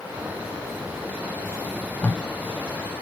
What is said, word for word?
(no speech)